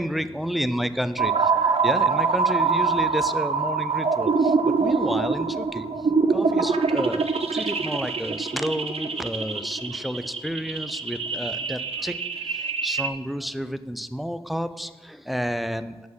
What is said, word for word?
drink only in my country. Yeah, in my country, usually there's a morning ritual. But meanwhile, in Turkey, coffee is uh, treated more like a slow uh, social experience with uh, that thick, strong brew served in small cups. And